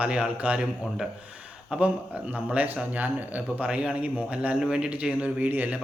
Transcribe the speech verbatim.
പല ആൾക്കാരും ഉണ്ട്. അപ്പം നമ്മളെ ഞാൻ ഇപ്പോൾ പറയുകയാണെങ്കിൽ മോഹൻലാലിന് വേണ്ടിയിട്ട് ചെയ്യുന്ന ഒരു വീഡിയോ അല്ല,